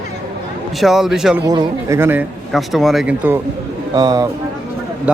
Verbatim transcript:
বিশাল বিশাল গরু এখানে কাস্টমারে কিন্তু